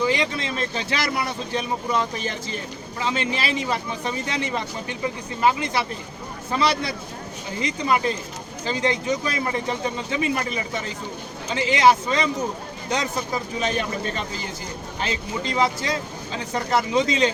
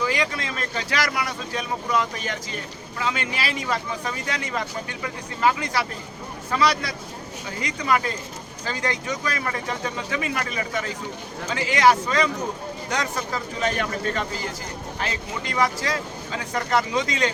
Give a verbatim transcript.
તો એક નહીં અમે એક હજાર માણસો જેલમાં પુરાવા તૈયાર છીએ, પણ અમે ન્યાયની વાતમાં, સંવિધાનની વાતમાં, બિલ પ્રતિષ્ઠિત માગણી સાથે સમાજના હિત માટે, સંવિધાનિક જોગવાઈ માટે, જળ જંગલ જમીન માટે લડતા રહીશું. અને એ આ સ્વયંભૂ દર સત્તર જુલાઈએ આપણે ભેગા થઈએ છીએ. આ એક મોટી વાત છે અને સરકાર નોંધી લે